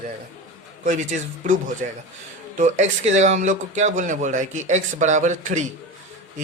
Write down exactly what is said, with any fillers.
जाएगा, कोई भी चीज़ प्रूव हो जाएगा। तो x की जगह हम लोग को क्या बोलने बोल रहा है कि x बराबर थ्री,